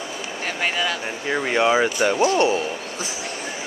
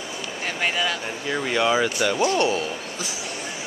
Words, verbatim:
And here we are at the, whoa!